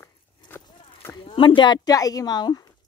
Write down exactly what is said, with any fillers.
Mendadak iki mau.